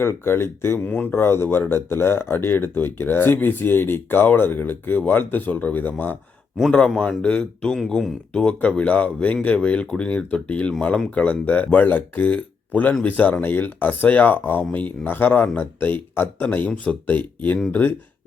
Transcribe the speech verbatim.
கழித்து மூன்றாவது வருடத்தில் அடி எடுத்து வைக்கிற சிபிசிஐடி காவலர்களுக்கு வாழ்த்து சொல்கிற விதமாக மூன்றாம் ஆண்டு தூங்கும் துவக்க விழா வேங்கை வயல் குடிநீர் தொட்டியில் மலம் கலந்த வழக்கு புலன் விசாரணையில் அசையா ஆமை நகரா நத்தை அத்தனையும் சொத்தை என்று